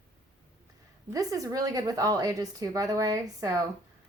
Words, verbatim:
This is really good with all ages too, by the way. So